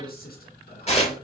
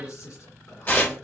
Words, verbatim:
system